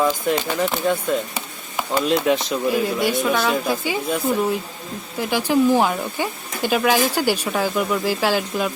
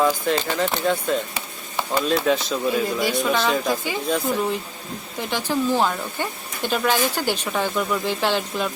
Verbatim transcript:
আছে এখানে, ঠিক আছে? অনলি দেড়শো করে এগুলো, দেড়শো টাকা থেকে শুরু। তো এটা হচ্ছে মুয়ার, ওকে? এটা প্রাইস হচ্ছে দেড়শো টাকা করে পড়বে এই প্যালেটগুলোর।